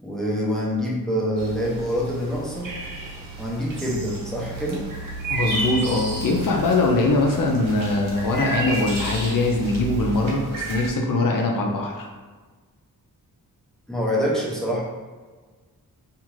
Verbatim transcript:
وهنجيب اللي هي البهارات اللي ناقصه، وهنجيب كبده صح كده؟ مظبوط. اه ينفع بقى لو لقينا مثلا ورق عنب ولا حاجه جاهز نجيبه بالمره، بس نفسي اكل ورق عنب على البحر. ما وعدكش بصراحه.